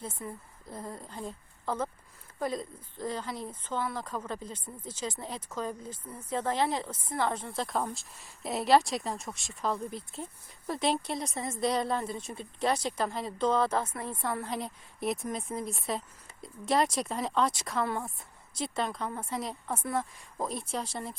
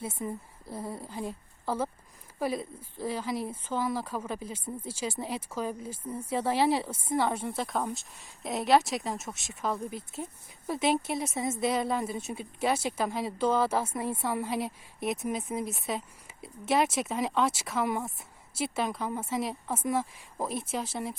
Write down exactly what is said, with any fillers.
filesini e, hani alıp böyle e, hani soğanla kavurabilirsiniz. İçerisine et koyabilirsiniz. Ya da yani sizin arzunuza kalmış. E, gerçekten çok şifalı bir bitki. Böyle denk gelirseniz değerlendirin. Çünkü gerçekten hani doğada aslında insanın hani yetinmesini bilse gerçekten hani aç kalmaz. Cidden kalmaz. Hani aslında o ihtiyaçların hepsi